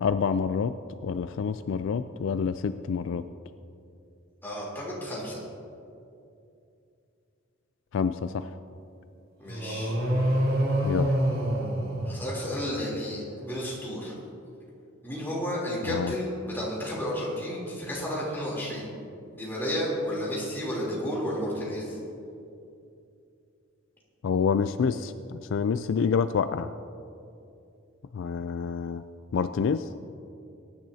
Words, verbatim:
أربع مرات ولا خمس مرات ولا ست مرات؟ اعتقد خمسة. خمسة صح. ماشي. يلا هسألك سؤال يعني بين السطور. مين هو الكابتن بتاع منتخب الأرجنتين في كأس العالم اتنين وعشرين؟ دي ماريا ولا ميسي ولا ديبول ولا مارتينيز؟ هو مش ميسي عشان ميسي دي إجابة توقع. آه... مارتينيز.